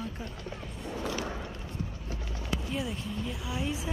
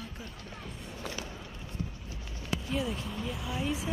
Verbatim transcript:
ये देखें, ये आइज़ है।